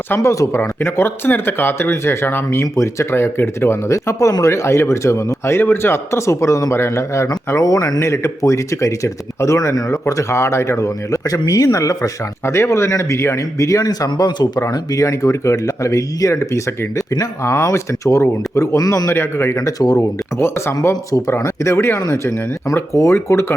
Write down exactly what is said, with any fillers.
സംഭവം സൂപ്പറാണ്. പിന്നെ കുറച്ച് നേരത്തെ കാത്തിരിപ്പിന് ശേഷമാണ് ആ മീൻ പൊരിച്ച ട്രൈ ഒക്കെ എടുത്തിട്ട് വന്നത്. അപ്പോൾ നമ്മളൊരു അയില പൊരിച്ചത് വന്നു. അയില പൊരിച്ചത് അത്ര സൂപ്പർ എന്നൊന്നും പറയാനില്ല, കാരണം നല്ലോണം എണ്ണയിലിട്ട് പൊരിച്ച് കരിച്ചെടുത്തു. അതുകൊണ്ട് തന്നെയുള്ള കുറച്ച് ഹാർഡായിട്ടാണ് തോന്നിയുള്ളൂ. പക്ഷേ മീൻ നല്ല ഫ്രഷ് ആണ്. അതേപോലെ തന്നെയാണ് ബിരിയാണിയും. ബിരിയാണിയും സംഭവം സൂപ്പറാണ്. ബിരിയാണിക്ക് ഒരു കേടില്ല, നല്ല വലിയ രണ്ട് പീസൊക്കെ ഉണ്ട്. പിന്നെ ആവശ്യത്തിന് ചോറും ഉണ്ട്, ഒരു ഒന്നൊന്നരയാൾക്ക് കഴിക്കേണ്ട ചോറും ഉണ്ട്. അപ്പോൾ സംഭവം സൂപ്പറാണ്. ഇത് എവിടെയാണെന്ന് വെച്ച് കഴിഞ്ഞാൽ നമ്മുടെ കോഴിക്കോട്